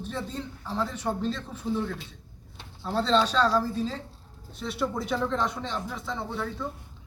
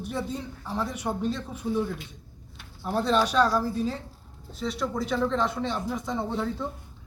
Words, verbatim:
প্রতিটা দিন আমাদের সব মিলিয়ে খুব সুন্দর কেটেছে। আমাদের আশা আগামী দিনে শ্রেষ্ঠ পরিচালকের আসনে আপনার স্থান অবধারিত।